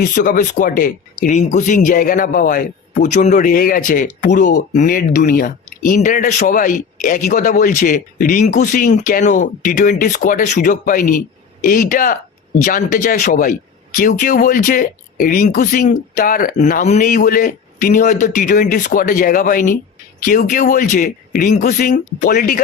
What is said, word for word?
বিশ্বকাপের স্কোয়াডে রিঙ্কু সিং জায়গা না পাওয়ায় প্রচণ্ড রেগে গেছে পুরো নেট দুনিয়া। ইন্টারনেটে সবাই একই কথা বলছে, রিঙ্কু সিং কেন টি টোয়েন্টি স্কোয়াডে সুযোগ পায়নি এইটা জানতে চায় সবাই। কেউ কেউ বলছে রিঙ্কু সিং তার নাম নেই বলে তিনি হয়তো টি টোয়েন্টি স্কোয়াডে জায়গা পায়নি। কেউ কেউ বলছে রিঙ্কু সিং পলিটিক্যাল